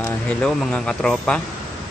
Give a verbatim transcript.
Uh, hello mga katropa.